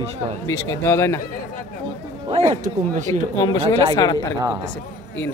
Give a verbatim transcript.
বিশ করে দেওয়া যায় না? ওই একটু কম বেশি, একটু কম বেশি হলে ছাড় তার করতেছে।